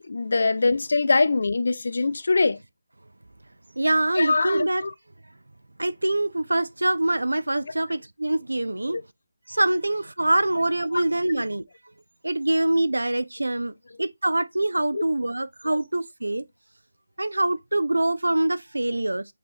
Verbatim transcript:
the, then still guide me decisions today. Yeah, looking back, I think first job my, my first job experience gave me something far more valuable than money. It gave me direction. It taught me how to work, how to fail, and how to grow from the failures.